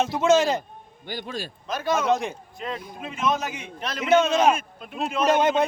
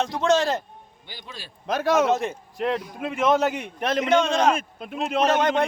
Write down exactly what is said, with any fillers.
तू पुढे रे बैल पुढे बर का राहू दे शेट तुम्ही भी देवा लागी त्याला पण तुम्ही देवा